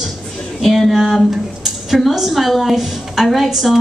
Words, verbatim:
And um, for most of my life, I write songs